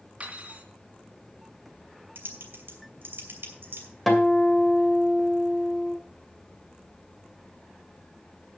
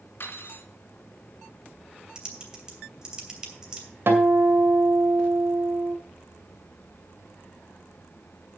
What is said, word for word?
(no speech)